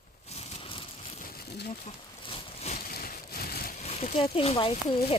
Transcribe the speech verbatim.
นี่นะคะที่เจอทิ้งไว้คือเห็ด